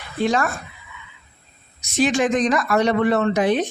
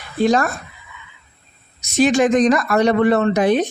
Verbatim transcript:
ఇలా సీట్లు అయితే గిన అవైలబుల్లో ఉంటాయి.